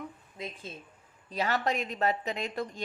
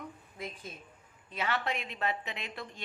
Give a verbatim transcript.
देखिए यहाँ पर यदि बात करें तो ये